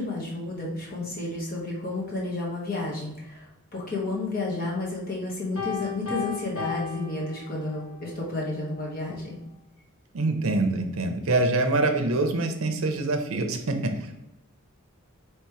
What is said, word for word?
Uma ajuda, uns conselhos sobre como planejar uma viagem, porque eu amo viajar, mas eu tenho assim muitas, muitas ansiedades e medos quando eu estou planejando uma viagem. Entendo, entendo. Viajar é maravilhoso, mas tem seus desafios.